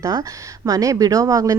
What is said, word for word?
ಮನೆ ಬಿಡೋವಾಗ್ಲೇ